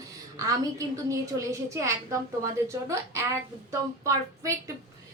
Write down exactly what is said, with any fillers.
আমি কিন্তু নিয়ে চলে এসেছি একদম তোমাদের জন্য একদম পারফেক্ট